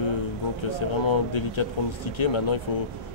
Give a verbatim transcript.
Donc c'est vraiment délicat de pronostiquer. Maintenant, il faut